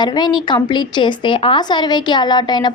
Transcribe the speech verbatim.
సర్వేని కంప్లీట్ చేస్తే ఆ సర్వేకి అలాట్ అయిన